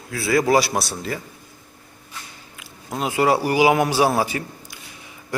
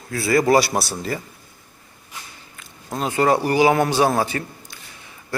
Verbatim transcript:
yüzeye bulaşmasın diye. Ondan sonra uygulamamızı anlatayım.